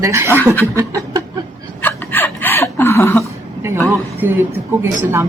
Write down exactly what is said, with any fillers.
내가 여러 그 듣고 계신 남